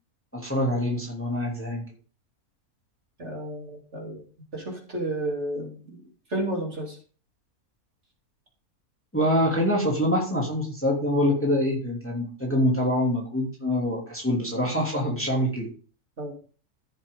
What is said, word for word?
اتفرج عليه مثلا وانا قاعد زهقان كده. آه، آه، انت شفت آه، فيلم ولا مسلسل؟ وخلينا في افلام احسن عشان المسلسلات زي ما بقول لك كده ايه انت محتاجه متابعه ومجهود، أنا كسول بصراحه فمش هعمل كده.